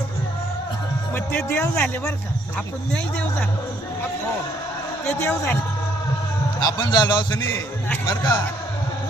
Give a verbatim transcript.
मग ते देव झाले बरं का, आपण नाही देव झालो, ते देव झाले, आपण झालो असं नाही बरं का.